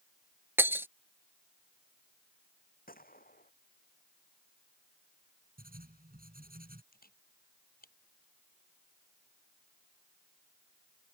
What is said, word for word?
(no speech)